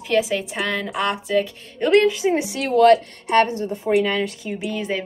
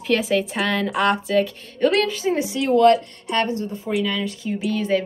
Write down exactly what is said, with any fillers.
P S A ten, Optic. It'll be interesting to see what happens with the forty-niners Q Bs. They've